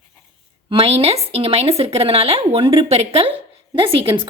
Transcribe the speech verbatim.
minus இங்கே minus இருக்கிறதுனால ஒன்று பெருக்கல் இந்த சீக்கன் ஸ்கொயர்